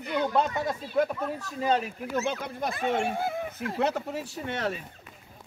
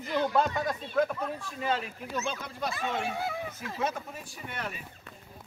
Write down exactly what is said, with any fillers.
Quem derrubar paga cinquenta por um de chinelo, hein? Quem derrubar o cabo de vassoura, hein? cinquenta por um de chinelo, hein?